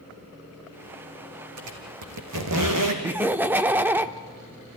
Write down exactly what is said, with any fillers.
(no speech)